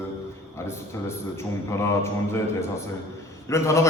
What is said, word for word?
아리스토텔레스, 종변화, 존재, 대사세 이런 단어가